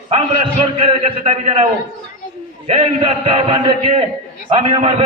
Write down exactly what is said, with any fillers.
আমরা সরকারের কাছে দাবি জানাবো এই উদাত্ত আহ্বান রেখে আমি আমার